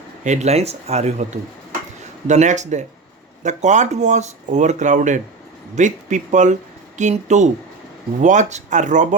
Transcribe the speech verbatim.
Headlines આવ્યું હતું. The next day the court was ઓવરક્રાઉડેડ with people keen to watch a robot